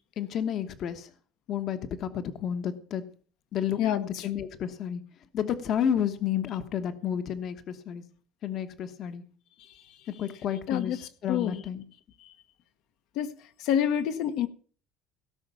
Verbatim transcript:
In Chennai Express, worn by Deepika Padukone, the the the look, Yeah, the that's Chennai Express sari. That that sari was named after that movie, Chennai Express saris. Chennai Express sari. They're quite quite yeah, famous that's around that true. time. This celebrities and